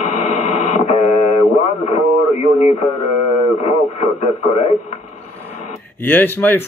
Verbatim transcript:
Uh, one for Unifor uh, Foxtrot, that's correct? Yes, my